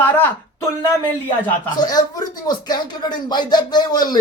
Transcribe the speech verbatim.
द्वारा तुलना में लिया जाता है. So everything was calculated in by that way only.